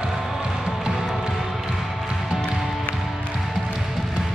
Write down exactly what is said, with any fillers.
(no speech)